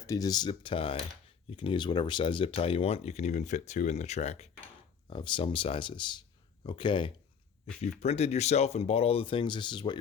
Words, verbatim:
The zip tie. You can use whatever size zip tie you want. You can even fit two in the track of some sizes. Okay, if you've printed yourself and bought all the things, this is what you're